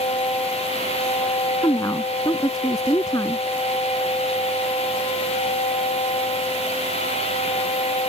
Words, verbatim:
Come now, don't let's waste any time.